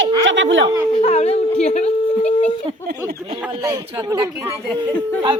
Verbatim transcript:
ଛକା ଫୁଲ ଉଠିବ ଛୁଆକୁ ଡାକି ଦେଇଛେ